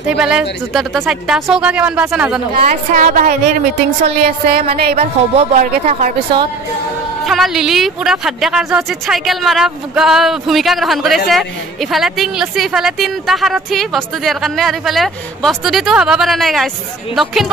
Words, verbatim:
সেইফালে জোতা দুটা চাৰিটা চৌকা কিমান বা আছে নাজানো সেৱা বাহিনীৰ মিটিং চলি আছে মানে এইবাৰ হ'ব বৰগেঠা হোৱাৰ পিছত আমাৰ লিলি পুৰা ভাদ্য কাৰ্যসূচীত চাইকেল মাৰা ভূমিকা গ্ৰহণ কৰিছে ইফালে টিং লছি ইফালে তিনিটা সাৰথি বস্তু দিয়াৰ কাৰণে আৰু ইফালে বস্তু দিতো হ'ব পৰা নাই গাইছ দক্ষিণ